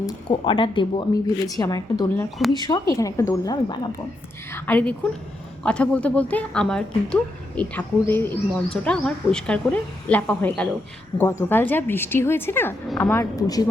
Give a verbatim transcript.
Order দেবো আমি ভেবেছি। আমার একটা দোলনার খুবই শখ, এখানে একটা দোলনা আমি বানাবো। আর দেখুন কথা বলতে বলতে আমার কিন্তু এই ঠাকুরের মঞ্চটা আমার পরিষ্কার করে লেপা হয়ে গেল। গতকাল যা বৃষ্টি হয়েছে না, আমার তুলসী